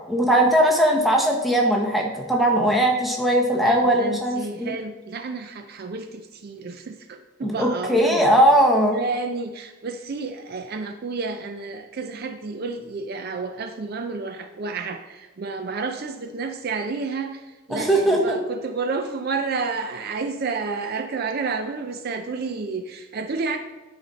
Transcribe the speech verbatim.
واتعلمتها مثلا في عشر ايام ولا حاجه، طبعا وقعت شويه في الاول ومش عارف ماشي ايه. حلو. لا انا ح- حاولت كتير بقى اوكي اقوى. اه. يعني بصي، انا اخويا، انا كذا حد يقول لي اوقفني واعمل وأح- واقعه، ما بعرفش اثبت نفسي عليها. لا يعني ب- كنت بروح في مره عايزه اركب عجله على المكنه، بس هاتولي هاتولي